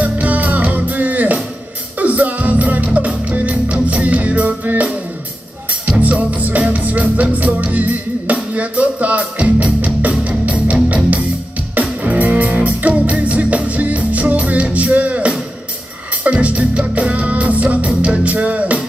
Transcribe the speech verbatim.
náhody, zázrak labirintu přírody. Co svět světem stojí, je to tak. Koukej si užít člověče, než ti ta krása uteče.